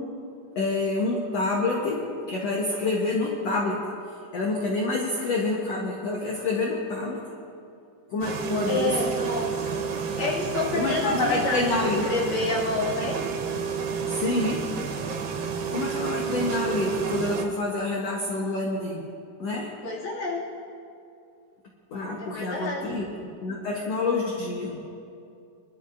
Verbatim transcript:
é, um tablet, que é para escrever no tablet. Ela não quer nem mais escrever no caderno, ela quer escrever no tablet. Como é que pode é, isso? Eles estão perdendo a habilidade de escrever a mão, né? Sim. Como é que ela vai treinar a letra quando ela for fazer a redação do Enem, né? Pois é. Ah, porque ela tem na tecnologia.